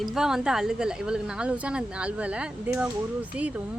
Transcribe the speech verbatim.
இவ வந்து அழுகலை, இவளுக்கு நாலு வருஷம் நான் அழுவலை. தேவா ஒரு ஊசி ரொம்ப